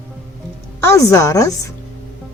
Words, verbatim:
А зараз